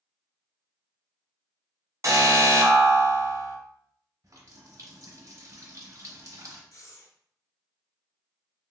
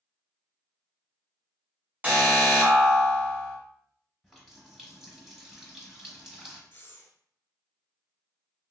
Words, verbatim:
(no speech)